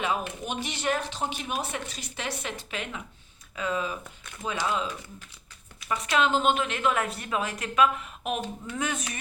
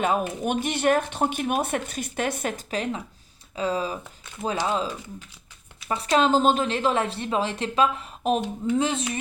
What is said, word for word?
Là, on, on digère tranquillement cette tristesse, cette peine. Euh, voilà. Euh, parce qu'à un moment donné dans la vie, ben, on n'était pas en mesure